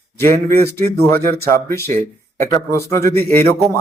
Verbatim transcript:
জেএনভিএসটি দু হাজার ছাব্বিশে একটা প্রশ্ন যদি এইরকম